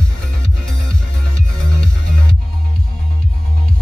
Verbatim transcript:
(no speech)